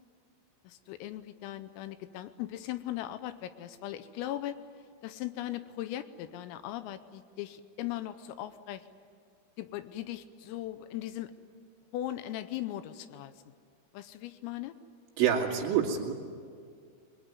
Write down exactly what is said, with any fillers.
dass du irgendwie dein deine Gedanken 'n bisschen von der Arbeit weglässt, weil ich glaube, das sind deine Projekte, deine Arbeit, die dich immer noch so aufrecht die b die dich so in diesem hohen Energiemodus lassen. Weißt du, wie ich meine? Ja, absolut.